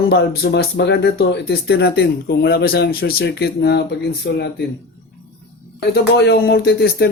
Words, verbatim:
valve. So mas maganda to, itestin natin kung wala ba siyang short circuit na pag-install natin. Ito po yung multi-tester